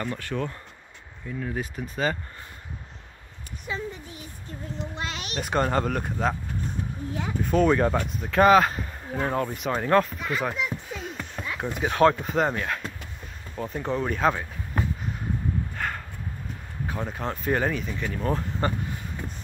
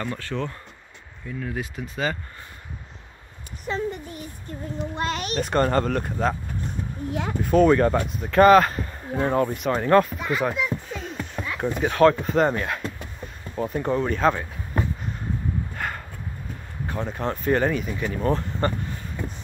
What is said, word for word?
I'm not sure. In the distance there. Somebody is giving away. Let's go and have a look at that. Yep. Before we go back to the car, yep. And then I'll be signing off because I'm going to get hypothermia. Well, I think I already have it. Kind of can't feel anything anymore.